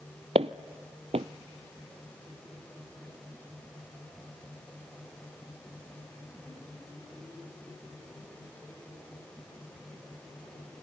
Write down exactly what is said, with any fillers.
(no speech)